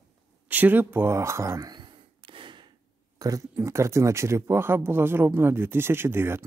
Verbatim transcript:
Черепаха. Картина «Черепаха» була зроблена у дві тисячі дев'ятнадцятому році.